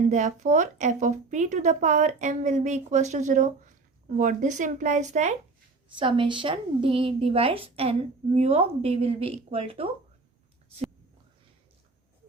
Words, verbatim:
and therefore f of p to the power m will be equals to zero. What this implies that summation d divides n, mu of d will be equal to zero.